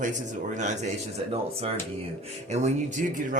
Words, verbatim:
places and organizations that don't serve you. And when you do get around